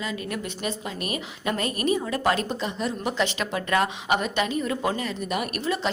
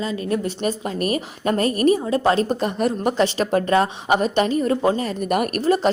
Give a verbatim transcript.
நின்று பிஸ்னஸ் பண்ணி நம்ம இனியோட படிப்புக்காக ரொம்ப கஷ்டப்படுறா. அவ தனி ஒரு பொண்ணா இருந்துதான் இவ்வளவு